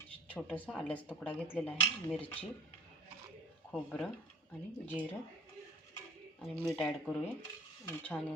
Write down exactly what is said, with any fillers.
छोटंसं आल्याचा तुकडा घेतलेला आहे, मिरची, खोबरं आणि जिरं आणि मीठ ॲड करूया आणि छान